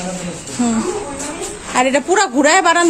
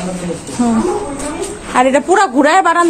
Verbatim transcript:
আর এটা পুরো ঘুরায় বারান্দা